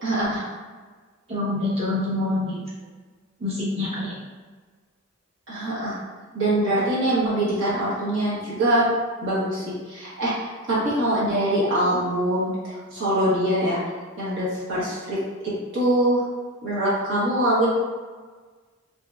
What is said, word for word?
Heeh, emang udah turun-temurun gitu, musiknya kali. Heeh, dan berarti ini emang pendidikan ortunya juga bagus sih. Eh, tapi kalau dari album solo dia ya, yang The First Trip itu menurut kamu lagu